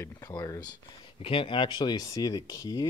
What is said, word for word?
colors. You can't actually see the key.